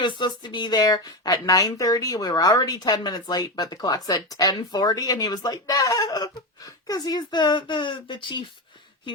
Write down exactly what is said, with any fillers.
was supposed to be there at nine thirty. We were already ten minutes late, but the clock said ten forty, and he was like, no, because he's the, the, the chief